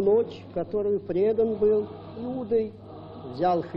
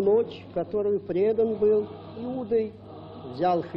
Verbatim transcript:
Ночь, в которую предан был Иудой, взял хлеб.